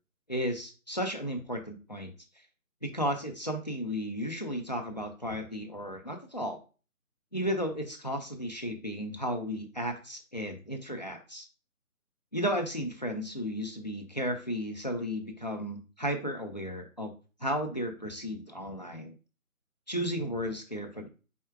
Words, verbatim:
is such an important point because it's something we usually talk about quietly or not at all, even though it's constantly shaping how we act and interacts. You know, I've seen friends who used to be carefree suddenly become hyper aware of how they're perceived online, choosing words carefully,